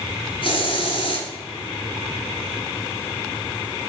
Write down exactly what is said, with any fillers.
(no speech)